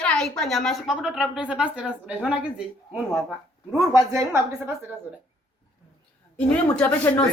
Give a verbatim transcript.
Aipa nyamashi pakutotora kutoisa pasitera soda zvona kidzi munhu wapa. Ndurwa dzenyu makutoisa pasitera soda. Inini mutape cheno